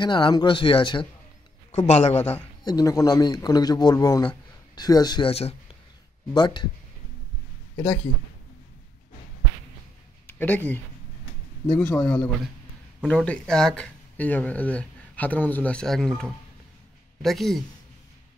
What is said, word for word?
এখানে আরাম করে শুয়ে আছে, খুব ভালো কথা, এর জন্য কোনো আমি কোনো কিছু বলবো না, শুয়ে শুয়ে আছে। বাট এটা কি, এটা কি দেখুন সবাই ভালো করে, মোটামুটি এক এই হবে হাতের মধ্যে চলে আসছে এক মুঠো, এটা কি